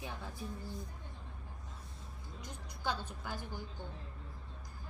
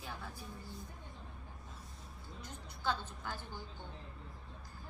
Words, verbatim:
뛰어가지는 주, 주가도 좀 빠지고 있고